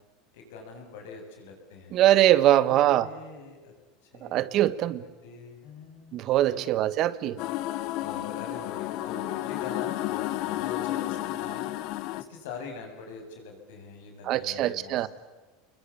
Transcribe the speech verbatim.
एक गाना है बड़े अच्छे लगते हैं। अरे वाह, वाह! बड़े अच्छे अति उत्तम। लगते हैं बहुत अच्छी आवाज़ है आपकी। और अरे मेरे तो ये गाना बहुत अच्छा है इसके इसके सारे ही गाने बड़े अच्छे लगते हैं, ये गाना अच्छा, है अच्छा।